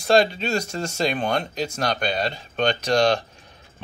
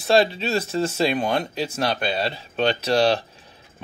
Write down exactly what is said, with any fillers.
decided to do this to the same one. It's not bad, but uh,